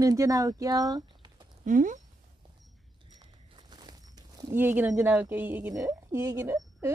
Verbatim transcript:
언제 나올게요? 응? 이 얘기는 언제 나올게요? 이 얘기는? 이 얘기는? 응?